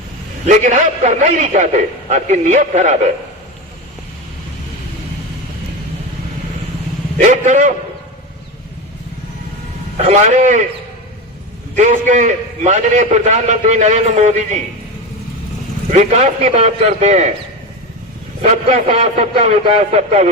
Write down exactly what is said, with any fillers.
लेकिन आप करना ही नहीं चाहते, आपकी नीयत खराब है। एक तरफ हमारे देश के माननीय प्रधानमंत्री नरेंद्र मोदी जी विकास की बात करते हैं, सबका साथ सबका विकास सबका